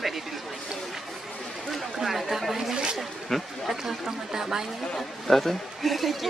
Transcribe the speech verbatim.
Mata bay nữa. Hả? Rất thơ không mata bay nữa. Đó thôi.